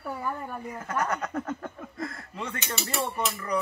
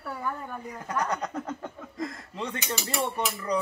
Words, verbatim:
de la libertad. Música en vivo con Ro.